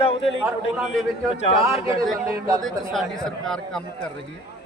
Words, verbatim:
ਉਹਦੇ ਲਈ ਤੁਹਾਡੇ ਦੇ ਵਿੱਚ ਚਾਰ ਜਿਹੜੇ ਬੰਦੇ ਉਹਦੇ 'ਚ ਸਾਡੀ ਸਰਕਾਰ ਕੰਮ ਕਰ ਰਹੀ ਹੈ।